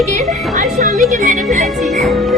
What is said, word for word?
আর স্বামীকে মেরে ফেলেছি।